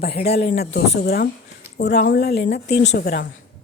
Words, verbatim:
बहेड़ा लेना दो सौ ग्राम और आंवला लेना तीन सौ ग्राम।